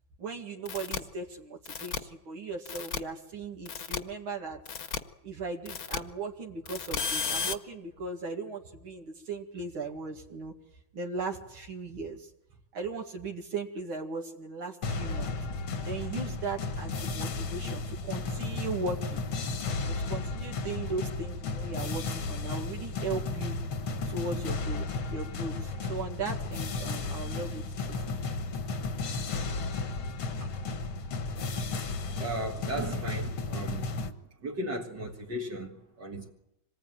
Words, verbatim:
when you nobody is there to motivate you, but you yourself you are seeing it, you remember that if I do it, I'm working because of this. I'm working because I don't want to be in the same place I was, you know, the last few years. I don't want to be the same place I was in the last few months. Then use that as a motivation to continue working, to continue doing those things you know you are working on. That will really help you towards your goal, your goals. So on that end, um, I'll love it. Uh, that's fine. Um, looking at motivation on its